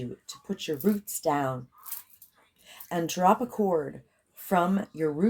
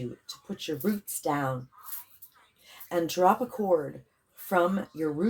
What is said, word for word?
to put your roots down and drop a cord from your root